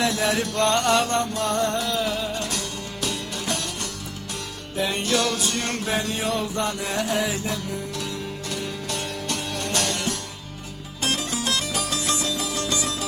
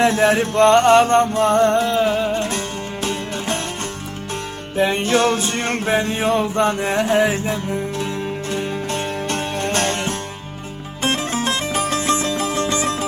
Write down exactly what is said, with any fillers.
Neler bağlamaz. Ben yolcuyum, ben yoldan eylemem.